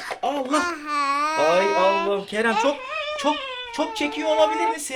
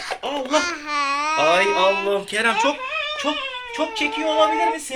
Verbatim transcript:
Allah. Ay Allah'ım Kerem çok çok çok çekiyor olabilir misin?